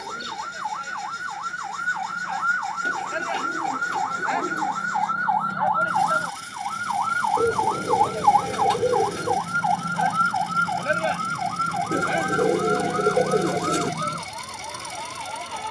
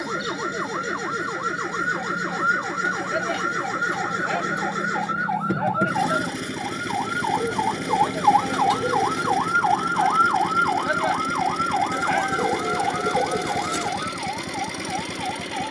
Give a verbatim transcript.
(no speech)